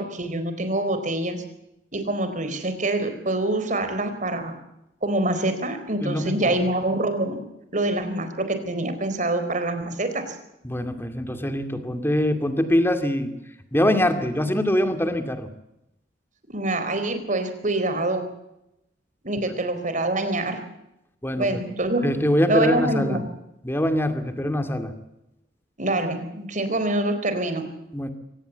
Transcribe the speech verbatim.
que yo no tengo botellas y como tú dices que puedo usarlas para como maceta, Es lo entonces ya ahí mejor. me ahorro lo de las ma- lo que tenía pensado para las macetas. Bueno, pues entonces listo, ponte, ponte pilas y ve a bañarte. Yo así no te voy a montar en mi carro. Ahí pues cuidado, ni que te lo fuera a dañar. Bueno, Pues pues te, entonces te voy a me voy esperar en a la bañar. sala. Ve a bañarte, te espero en la sala. Dale, cinco minutos termino. Bueno.